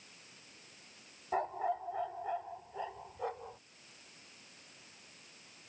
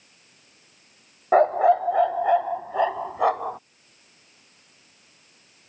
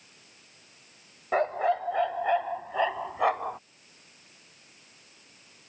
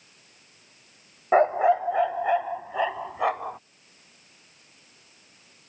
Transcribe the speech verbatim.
(no speech)